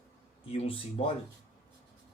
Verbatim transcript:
e um simbólico,